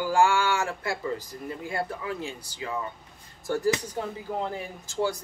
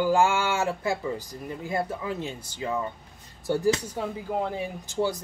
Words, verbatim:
a lot of peppers, and then we have the onions, y'all. So this is going to be going in towards the